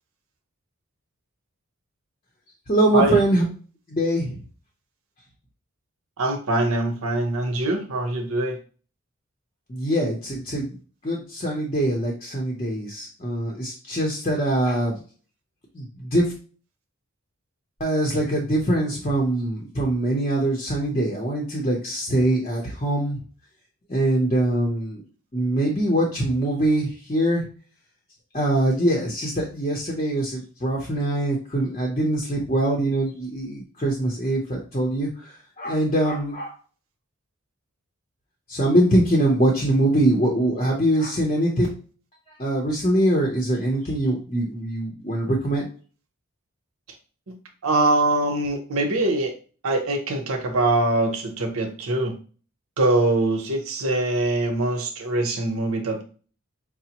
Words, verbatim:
Hello, my Hi, friend. How are you today? I'm fine, I'm fine. And you? How are you doing? Yeah, it's it's a good sunny day. I like sunny days. Uh, it's just that uh, diff- uh, it's like a difference from from any other sunny day. I wanted to like stay at home and um, maybe watch a movie here. Uh, yeah, it's just that yesterday was a rough night. I couldn't, I didn't sleep well. You know, y- y- Christmas Eve. I told you, and um, so I've been thinking of watching a movie. What, what have you seen anything uh, recently, or is there anything you you, you want to recommend? Um, maybe I, I can talk about Zootopia two, because it's the most recent movie that